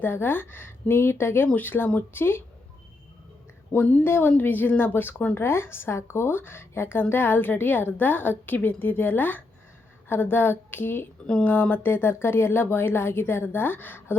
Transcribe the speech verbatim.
ಇದ್ದಾಗ ನೀಟಾಗೆ ಮುಚ್ಚಳ ಮುಚ್ಚಿ ಒಂದೇ ಒಂದು ವಿಜಿಲ್ನ ಬರ್ಸ್ಕೊಂಡ್ರೆ ಸಾಕು. ಯಾಕಂದರೆ ಆಲ್ರೆಡಿ ಅರ್ಧ ಅಕ್ಕಿ ಬೆಂದಿದೆಯಲ್ಲ, ಅರ್ಧ ಅಕ್ಕಿ ಮತ್ತು ತರಕಾರಿ ಎಲ್ಲ ಬಾಯ್ಲ್ ಆಗಿದೆ ಅರ್ಧ. ಅದು